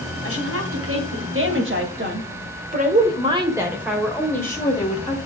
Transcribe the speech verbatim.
I should have to pay for the damage I've done, but I wouldn't mind that if I were only sure they would